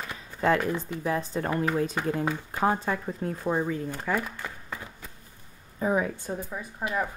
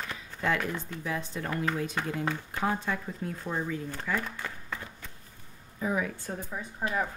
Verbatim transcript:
that is the best and only way to get in contact with me for a reading, okay? Alright, so the first card out